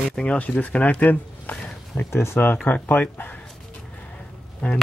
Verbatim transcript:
Anything else you disconnected, like this uh, crack pipe, and